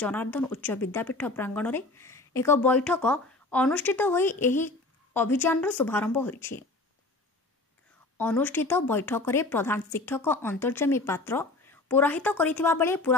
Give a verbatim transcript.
जनार्दन उच्च विद्यापीठ प्रांगण में एक बैठक अनुष्ठित होई एही अभियान शुभारंभ होइछि। अनुष्ठित बैठक में प्रधान शिक्षक अंतर्जामी पात्र पुरोहित करिथिबा बेले